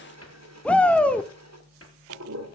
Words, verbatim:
Woo!